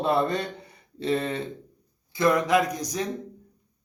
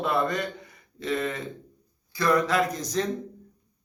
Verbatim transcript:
abi e, Köln herkesin